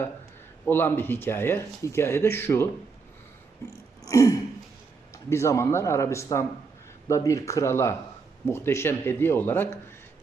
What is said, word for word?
olan bir hikaye. Hikaye de şu. Bir zamanlar Arabistan'da bir krala muhteşem hediye olarak